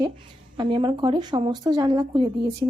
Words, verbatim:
আমি আমার ঘরের সমস্ত জানলা খুলে দিয়েছিলাম।